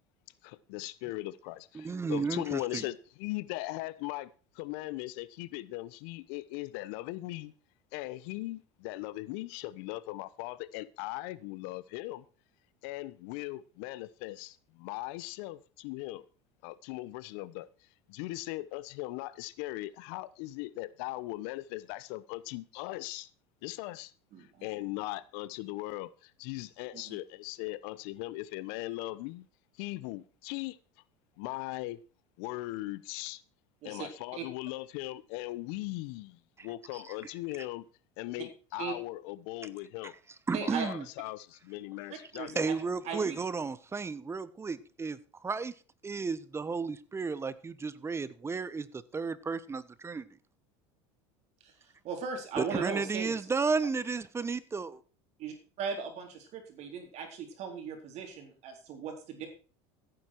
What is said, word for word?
the Spirit of Christ. Of Mm, twenty-one, it interesting. says, He that hath my commandments and keepeth them, he it is that loveth me, and he that loveth me shall be loved of my Father, and I will love him and will manifest myself to him. Uh, two more verses and I'm done. Judas said unto him, not Iscariot, how is it that thou wilt manifest thyself unto us, just us, and not unto the world? Jesus answered and said unto him, if a man love me, he will keep my words, and my Listen, Father will love him, and we will come unto him and make our abode with him. In my Father's house is many mansions. John Hey, chapter. real I quick, think hold on, Saint, real quick. If Christ is the Holy Spirit, like you just read, where is the third person of the Trinity? well first I The want to go Trinity say is this. done. It is finito. You just read a bunch of scripture, but you didn't actually tell me your position as to what's the difference.